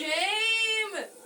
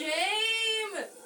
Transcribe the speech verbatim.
Shame!